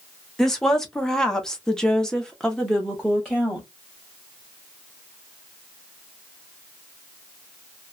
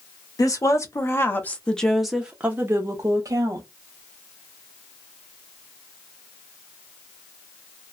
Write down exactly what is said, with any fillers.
This was perhaps the Joseph of the biblical account.